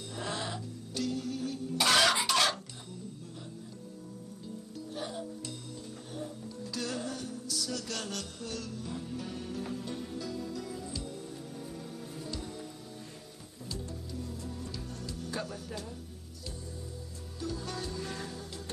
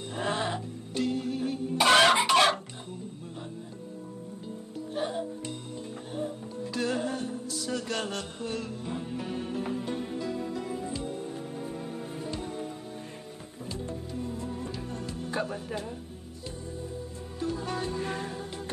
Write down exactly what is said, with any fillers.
Dengan segala peluh Kak Badar, Tuhan